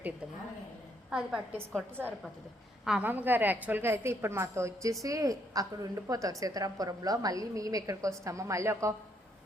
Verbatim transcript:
పట్టిద్దామా, అది పట్టేసుకుంటే సరిపోతుంది. అమ్మమ్మ గారు యాక్చువల్గా అయితే ఇప్పుడు మాతో వచ్చేసి అక్కడ ఉండిపోతారు సీతారాంపురంలో. మళ్ళీ మేము ఎక్కడికి వస్తామో మళ్ళీ ఒక